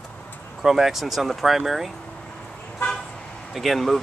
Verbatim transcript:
Chrome accents on the primary. Again, move